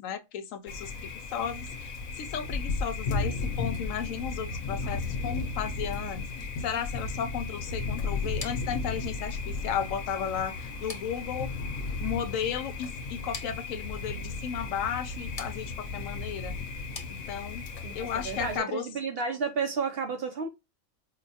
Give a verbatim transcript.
né? Porque são pessoas preguiçosas. Se são preguiçosas a esse ponto, imagina os outros processos, como fazia antes. Será se era só control C, control V? Antes da inteligência artificial, botava lá no Google um modelo e, e copiava aquele modelo de cima a baixo e fazia de qualquer maneira. Então, eu acho que acabou... A credibilidade da pessoa acaba totalmente